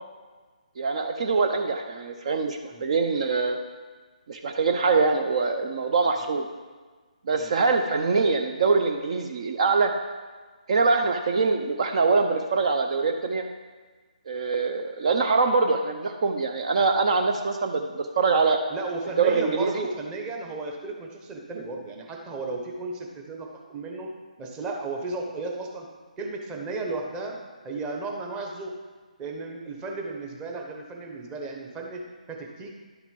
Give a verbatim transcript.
يعني اكيد هو الانجح، يعني فاهم، مش محتاجين مش محتاجين حاجه، يعني هو الموضوع محسوب. بس هل فنيا الدوري الانجليزي الاعلى؟ هنا بقى احنا محتاجين يبقى احنا اولا بنتفرج على دوريات تانيه، آه، لان حرام برضو احنا بنحكم. يعني انا انا عن نفسي مثلا بت- بتفرج على لا الدوري وفنيا برضه الانجليزي. فنيا هو يختلف من شخص للتاني برضه، يعني حتى هو لو في كونسبت تقدر تحكم منه، بس لا هو في ذوقيات اصلا. كلمه فنيا لوحدها هي نوع من انواع الذوق، لان الفن بالنسبه لك غير الفن بالنسبه لي. يعني الفن كتكتيك